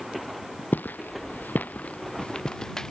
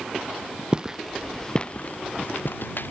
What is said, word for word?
(no speech)